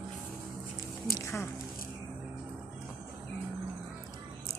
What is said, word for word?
นี่ค่ะ